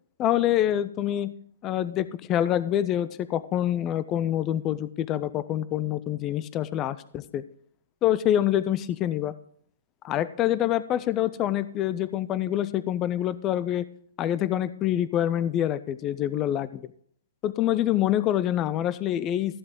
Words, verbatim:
তাহলে আহ, তুমি আহ, একটু খেয়াল রাখবে যে হচ্ছে কখন আহ, কোন নতুন প্রযুক্তিটা বা কখন কোন নতুন জিনিসটা আসলে আসতেছে। তো সেই অনুযায়ী তুমি শিখে নিবা। আরেকটা যেটা ব্যাপার সেটা হচ্ছে অনেক আহ, যে কোম্পানিগুলো, সেই কোম্পানিগুলোর তো আগে আগে থেকে অনেক প্রি রিকোয়ারমেন্ট দিয়ে রাখে যে যেগুলো লাগবে। তো তোমরা যদি মনে করো যে না আমার আসলে এই